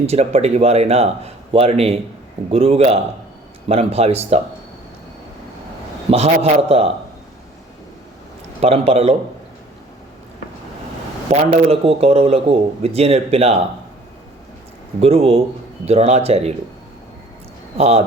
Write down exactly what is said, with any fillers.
ఇచ్చినప్పటికీ వారైనా వారిని గురువుగా మనం భావిస్తాం. మహాభారత పరంపరలో పాండవులకు కౌరవులకు విద్య నేర్పిన గురువు ద్రోణాచార్యులు. ఆ